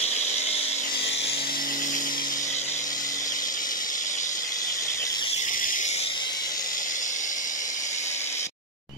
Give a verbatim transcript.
(no speech)